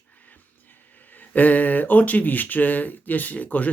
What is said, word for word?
Oczywiście jest, korzystam